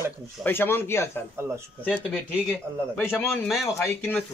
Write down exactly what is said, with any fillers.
भाई शमान की हाल चाल? अल्लाह शुक्र। सेहत भी ठीक है? अल्लाह। भाई शमान मैं वखाई किन